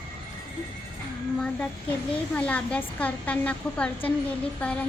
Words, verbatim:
मदत केली. मला अभ्यास करताना खूप अडचण गेली, पण